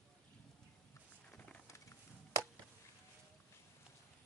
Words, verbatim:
(no speech)